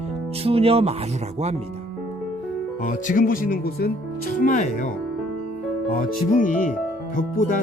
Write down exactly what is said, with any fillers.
추녀마루라고 합니다. 어, 지금 보시는 곳은 처마예요. 어, 지붕이 벽보다